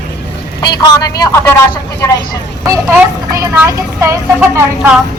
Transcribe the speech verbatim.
the economy of the Russian Federation. We ask the United States of America